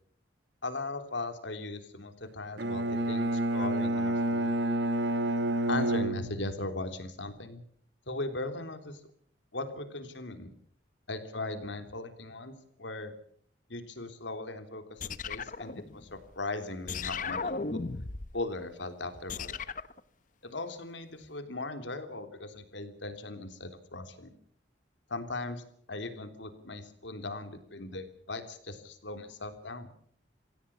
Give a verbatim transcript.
A lot of files are used to multitask while eating, scrolling on our phone, answering messages, or watching something. So we barely notice what we're consuming. I tried mindful eating once, where you chew slowly and focus on taste, and it was surprisingly how much fu- fuller I felt afterward. It also made the food more enjoyable because I paid attention instead of rushing. Sometimes I even put my spoon down between the bites just to slow myself down.